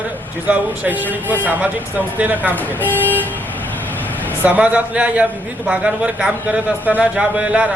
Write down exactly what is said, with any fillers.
जिजाऊ शैक्षणिक व सामाजिक संस्थेनं काम केलं। समाजातल्या या विविध भागांवर काम करत असताना ज्या वेळेला